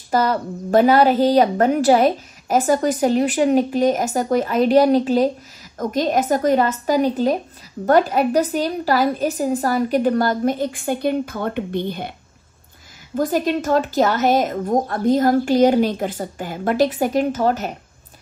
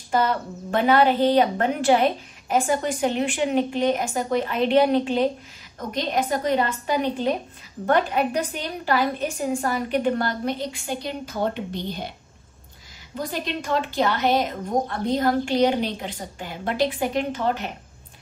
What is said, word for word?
रिश्ता बना रहे या बन जाए, ऐसा कोई सोल्यूशन निकले, ऐसा कोई आइडिया निकले, ओके okay, ऐसा कोई रास्ता निकले। But at the same time इस इंसान के दिमाग में एक सेकंड थॉट भी है। वो सेकंड थॉट क्या है वो अभी हम क्लियर नहीं कर सकते हैं, बट एक सेकंड थॉट है